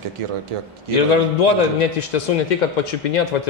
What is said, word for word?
Kiek yra, kiek yra. Ir dar duoda net iš tiesų ne tik, kad pačiupinėt, vat,